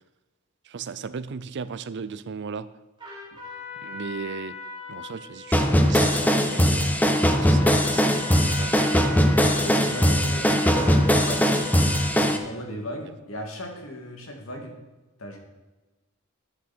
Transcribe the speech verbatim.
Je pense que ça, ça peut être compliqué à partir de, de ce moment-là. Mais, mais en soi, tu vas-y, tu des vagues. Et à chaque, chaque vague, t'as